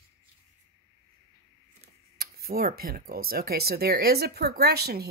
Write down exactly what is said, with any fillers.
Four of Pentacles. Okay, so there is a progression here.